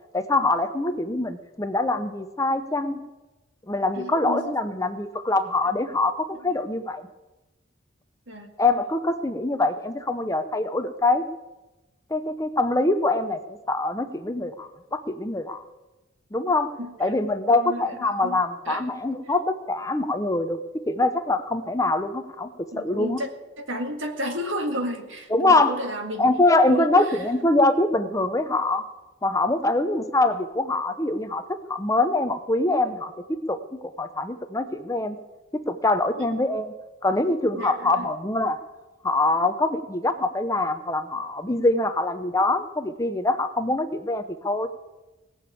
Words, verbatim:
Tại sao họ lại không nói chuyện với mình? Mình đã làm gì sai chăng? Mình làm gì có lỗi hay là mình làm gì phật lòng họ để họ có cái thái độ như vậy? Em mà cứ có suy nghĩ như vậy thì em sẽ không bao giờ thay đổi được cái cái cái cái tâm lý của em này, sẽ sợ nói chuyện với người lạ, bắt chuyện với người lạ, đúng không? Tại vì mình đâu có thể nào mà làm thỏa mãn hết tất cả mọi người được, cái chuyện đó chắc là không thể nào luôn đó Thảo, thực sự luôn á. Chắc chắn chắc chắn luôn rồi, đúng không? Mình... em cứ em cứ nói chuyện, em cứ giao tiếp bình thường với họ, mà họ muốn phản ứng làm sao là việc của họ. Ví dụ như họ thích, họ mến em, họ quý em, họ sẽ tiếp tục cái cuộc hội thoại, tiếp tục nói chuyện với em, tiếp tục trao đổi thêm với em. Còn nếu như trường hợp họ bận là họ có việc gì gấp họ phải làm, hoặc là họ busy, hoặc là họ làm gì đó, có việc riêng gì đó họ không muốn nói chuyện với em thì thôi.